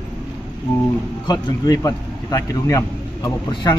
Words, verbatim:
u khot jengui pat kita kirunyam abo persang